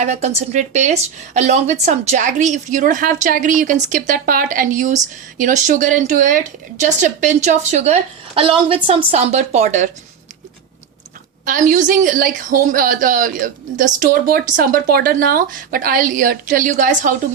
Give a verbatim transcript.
a concentrate paste along with some jaggery. If you don't have jaggery, you can skip that part and use, you know, sugar into it. Just a pinch of sugar along with some sambar powder. I'm using like home uh, the the store-bought sambar powder now, but I'll uh, tell you guys how to